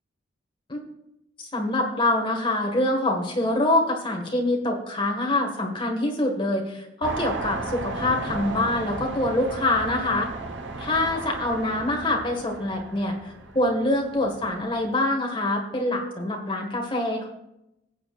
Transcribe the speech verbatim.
อืมสำหรับเรานะคะเรื่องของเชื้อโรคกับสารเคมีตกค้างอะค่ะสำคัญที่สุดเลยเพราะเกี่ยวกับสุขภาพทางบ้านแล้วก็ตัวลูกค้านะคะถ้าจะเอาน้ำอะค่ะไปส่งแลบเนี่ยควรเลือกตรวจสารอะไรบ้างอะคะเป็นหลักสำหรับร้านกาแฟ